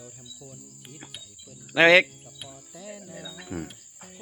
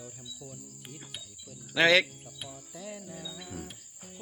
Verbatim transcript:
นายเอก